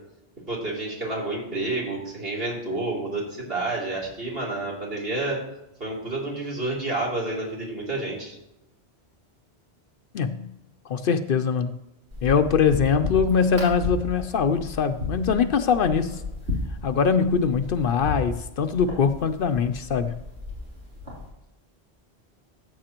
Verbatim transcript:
E, pô, teve gente que largou emprego, que se reinventou, mudou de cidade. Acho que, mano, a pandemia foi um puta de um divisor de águas aí na vida de muita gente. É, com certeza, mano. Eu, por exemplo, comecei a dar mais valor pra minha saúde, sabe? Antes eu nem pensava nisso. Agora eu me cuido muito mais, tanto do corpo quanto da mente, sabe?